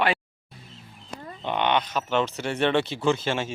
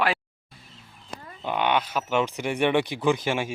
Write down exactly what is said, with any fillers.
হাতরা উঠছে রে, যে কি ঘর খেয়ে নাকি।